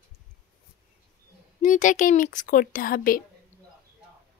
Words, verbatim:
দুইটাকে মিক্স করতে হবে।